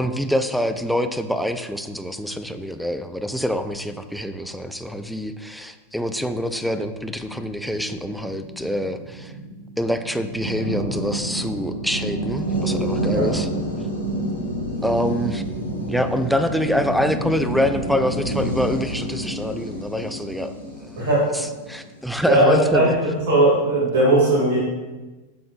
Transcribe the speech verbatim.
und wie das halt Leute beeinflusst und sowas. Und das finde ich halt mega geil. Aber das ist ja dann auch mäßig einfach Behavioral Science, so halt wie Emotionen genutzt werden in Political Communication, um halt äh, Electorate Behavior und sowas zu shapen, was halt einfach geil ist. Ähm, ja, und dann hatte mich einfach eine komplette random Frage aus nichts über irgendwelche statistischen Analysen. Da war ich auch so, Digga. Das, Ja, das ist halt so, der muss irgendwie